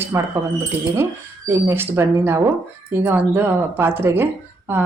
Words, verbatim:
ಮಾಡ್ಕೊಬಂದ್ಬಿಟ್ಟಿದ್ದೀನಿ. ಈಗ ನೆಕ್ಸ್ಟ್ ಬನ್ನಿ ನಾವು ಈಗ ಒಂದು ಪಾತ್ರೆಗೆ